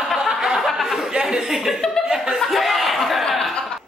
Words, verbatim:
Yes! Yes! Yeah!